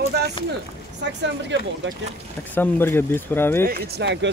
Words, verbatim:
Odasini sakson birga bo'ldi aka. sakson birga besh probek.